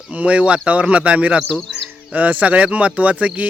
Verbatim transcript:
निसर्गमय वातावरणात आम्ही राहतो. सगळ्यात महत्त्वाचं की